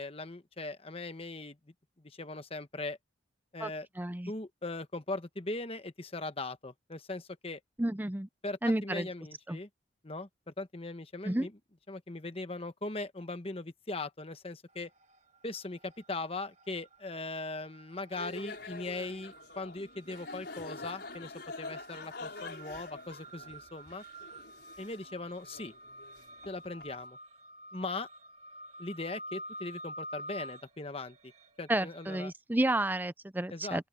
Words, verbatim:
la m cioè a me i miei di dicevano sempre, ehm: Okay. "Tu, uhm, comportati bene e ti sarà dato." Nel senso che Mh-mh-mh. per E mi tanti pare miei giusto. amici, no, per tanti miei amici a me Mh-mh. mi diciamo che mi vedevano come un bambino viziato, nel senso che spesso mi capitava che, ehm, magari i miei quando io chiedevo qualcosa, che ne so, poteva essere la console nuova, cose così insomma, e i miei dicevano: "Sì, ce la prendiamo, ma l'idea è che tu ti devi comportar bene da qui in avanti." Cioè, ehm, Certo, devi allora studiare, eccetera, ecce Esatto.